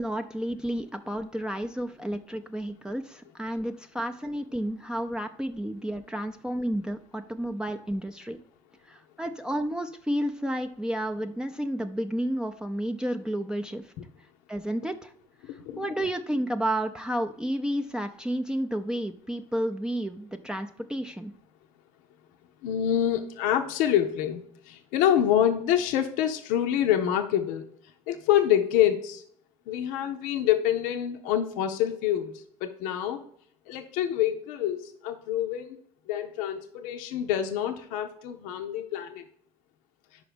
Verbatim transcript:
lot lately about the rise of electric vehicles, and it's fascinating how rapidly they are transforming the automobile industry. It almost feels like we are witnessing the beginning of a major global shift, doesn't it? What do you think about how E Vs are changing the way people view the transportation? Mm, absolutely. You know what? The shift is truly remarkable. Like for decades, we have been dependent on fossil fuels, but now electric vehicles are proving that transportation does not have to harm the planet.